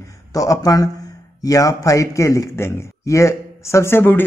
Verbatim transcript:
तो अपन यहाँ फाइव के लिख देंगे। ये सबसे बड़ी